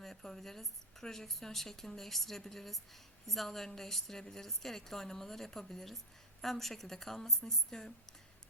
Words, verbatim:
yapabiliriz. Projeksiyon şeklini değiştirebiliriz. Hizalarını değiştirebiliriz. Gerekli oynamaları yapabiliriz. Ben bu şekilde kalmasını istiyorum.